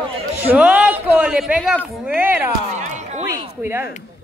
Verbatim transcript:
¡Choco! ¡Le pega afuera! Uy, cuidado.